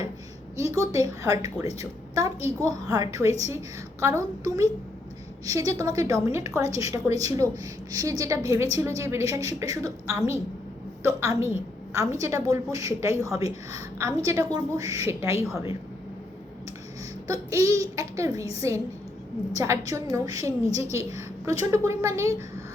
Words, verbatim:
ইগোতে heart করেছো, তার ego hurt হয়েছে, কারণ তুমি সে যে তোমাকে ডমিনেট করার চেষ্টা করেছিল, সে যেটা ভেবেছিল যে রিলেশনশিপটা শুধু আমি তো আমি আমি যেটা বলবো সেটাই হবে, আমি যেটা করব সেটাই হবে। তো এই একটা রিজন যার জন্য সে নিজেকে প্রচণ্ড পরিমাণে